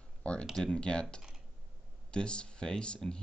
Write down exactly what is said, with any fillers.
or it didn't get this face in